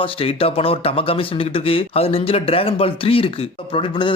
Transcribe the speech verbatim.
ஸ்ட்ரெயிட்டா போன ஒரு டமகாமிஸ் நின்னுகிட்டு இருக்கு. அது நெஞ்சில டிராகன் பால் த்ரீ இருக்கு. ப்ரொடெக்ட் பண்ணது